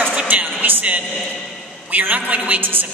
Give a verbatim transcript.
Put down, we said, we are not going to wait till September.